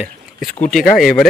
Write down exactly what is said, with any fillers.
scooty का average